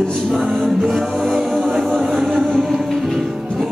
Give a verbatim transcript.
It's my blood.